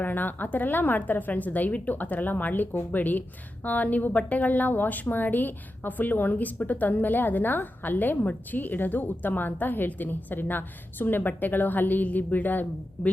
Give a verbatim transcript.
ಆ ಥರ ಎಲ್ಲ ಮಾಡ್ತಾರೆ ಫ್ರೆಂಡ್ಸ್. ದಯವಿಟ್ಟು ಆ ಥರ ಎಲ್ಲ ಮಾಡ್ಲಿಕ್ಕೆ ಹೋಗಬೇಡಿ. ನೀವು ಬಟ್ಟೆಗಳನ್ನ ವಾಶ್ ಮಾಡಿ ಫುಲ್ ಒಣಗಿಸ್ಬಿಟ್ಟು ತಂದಮೇಲೆ ಅದನ್ನು ಅಲ್ಲೇ ಮಡಚಿ ಇಡೋದು ಉತ್ತಮ ಅಂತ ಹೇಳ್ತೀನಿ, ಸರಿನಾ? ಸುಮ್ಮನೆ ಬಟ್ಟೆಗಳು ಅಲ್ಲಿ ಇಲ್ಲಿ ಬಿಡ